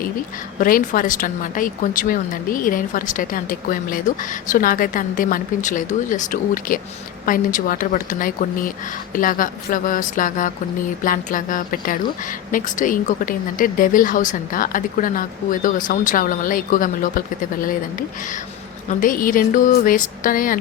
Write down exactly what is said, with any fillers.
ఇది rain forest అనమాట. ఇది కొంచెమే ఉందండి. ఈ రెయిన్ ఫారెస్ట్ అయితే అంత ఎక్కువ ఏం లేదు. సో నాకైతే అంతేం అనిపించలేదు. జస్ట్ ఊరికే పైనుంచి వాటర్ పడుతున్నాయి, కొన్ని ఇలాగా ఫ్లవర్స్ లాగా, కొన్ని ప్లాంట్ లాగా పెట్టాడు. నెక్స్ట్ ఇంకొకటి ఏంటంటే డెవిల్ హౌస్ అంట. అది కూడా నాకు ఏదో సౌండ్స్ రావడం వల్ల ఎక్కువగా మేము లోపలికి అయితే వెళ్ళలేదండి. అంటే ఈ రెండు వేస్ట్ అనే